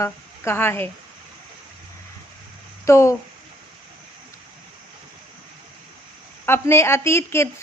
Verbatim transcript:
कहा है। तो अपने अतीत के